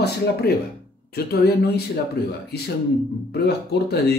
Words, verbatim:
hacer la prueba. Yo todavía no hice la prueba. Hice un, pruebas cortas de